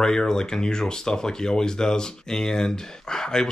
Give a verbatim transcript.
sprayer, like unusual stuff like he always does. And I was